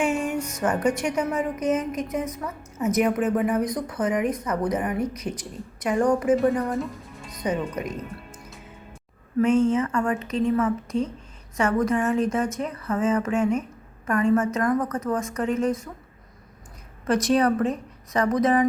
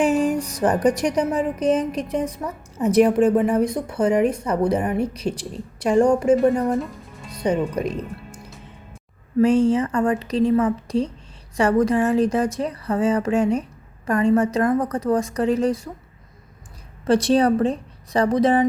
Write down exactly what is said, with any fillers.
સ્વાગત છે તમારું કેએન કિચન્સમાં। આજે આપણે બનાવીશું ફરાળી સાબુદાણાની ખીચડી। ચાલો આપણે બનાવવાનું શરૂ કરીએ। મેં અહીંયા આ વાટકીની માપથી સાબુદાણા લીધા છે। હવે આપણે આને પાણીમાં ત્રણ વખત વોશ કરી લઈશું। પછી આપણે સાબુદાણાની